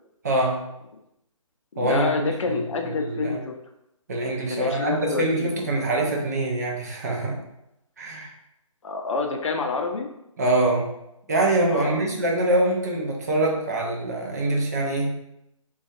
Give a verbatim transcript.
آه. هو ده أنا ده كان ال أجدد فيلم ال شُفته، الEnglish كان هو أنا أجدد فيلم عشرين واحد شُفته وعشرين. كان الحريفة اتنين يعني ف آه، آه، أنت بتتكلم على العربي؟ آه، يعني أنا ب أنا ما ليش آه. في الأجنبي أوي، ممكن باتفرّج على الEnglish يعني إيه